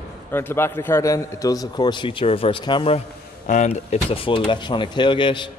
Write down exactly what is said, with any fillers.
Around to the back of the car then, it does of course feature a reverse camera, and it's a full electronic tailgate.